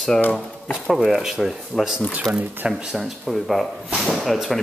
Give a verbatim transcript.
So it's probably actually less than twenty, ten percent, it's probably about uh, twenty